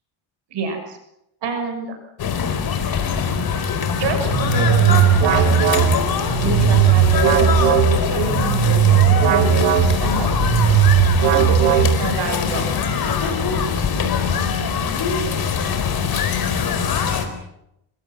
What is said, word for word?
Yes. And there's also some wildlife insect reptiles and carnivorous mammals, which is like a dinosaur.